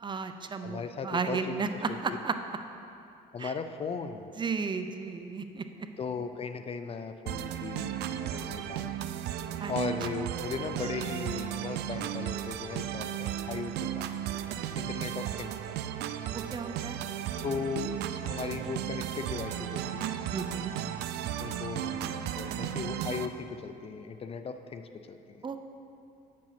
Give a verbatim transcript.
अच्छा हमारे साथ एक और मोबाइल। चीज़ मिस हुई थी, हमारा फ़ोन। जी, जी। तो कहीं न कहीं मैं फ़ोन की अ, माँग रहा था और अच्छा। मुझे ना बड़े ही बहुत टाइम पहले से जो है शौक है आईओटी का, इंटरनेट ऑफ थिंग्स का। वो क्या होता है? तो हमारी जो कनेक्टेड डिवाइसेज़ होती हैं, हुँ, हुँ। उनको बोलते हैं कि वो आईओटी पे चलती हैं, इंटरनेट ऑफ थिंग्स पे चलती हैं। ओ